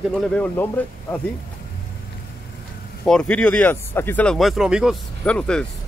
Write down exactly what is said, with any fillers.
que no le veo el nombre, así. Porfirio Díaz, aquí se las muestro, amigos, vean ustedes.